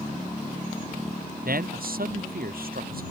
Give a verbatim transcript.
Then a sudden fear struck his